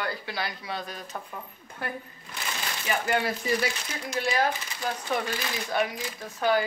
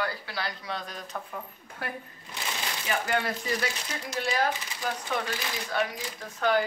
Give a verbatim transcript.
Ich bin eigentlich immer sehr, sehr tapfer. Ja, wir haben jetzt hier sechs Tüten geleert, was Tortellinis angeht. Das heißt,